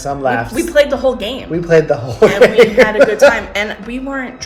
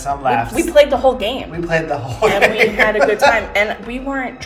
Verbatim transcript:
some laughs. We, we played the whole game. We played the whole and game. And we had a good time. And we weren't